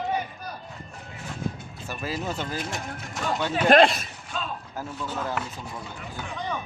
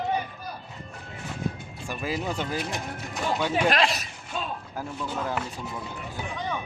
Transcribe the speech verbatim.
Sabayin mo, sabayin mo. Ano bang marami sumbong?